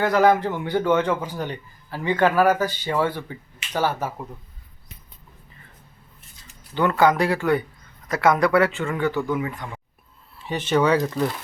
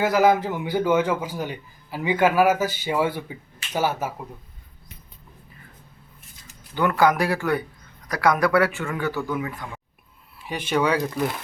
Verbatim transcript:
झाला आमच्या मम्मीचं डोळ्याचे ऑपरेशन झाले आणि मी करणार आता शेवाळीचं पीठ. चला दाखवतो. दोन कांदे घेतलोय. आता कांदे पहिला चिरून घेतो. दोन मिनिट थांबा. हे शेवया घेतलोय.